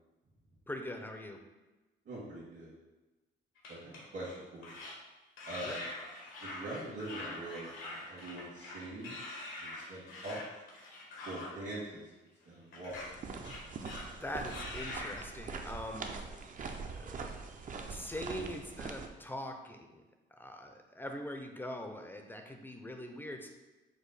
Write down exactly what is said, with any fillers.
Pretty good. How are you? Doing pretty good. So I have a question for you. Uh, if you rather live in a world where everyone sings instead of talk, or dances instead of walking? That is interesting. Um, singing instead of talking. Uh, everywhere you go, uh, that could be really weird.